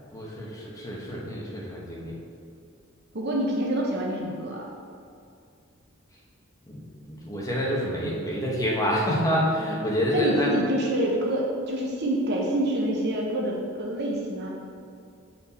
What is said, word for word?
我是是是是，那个确实很经典。不过你平时都喜欢听什么歌啊？我现在就是没没得听啦，我觉得那是那你有就是歌，就是兴感兴趣的一些歌的歌类型啊？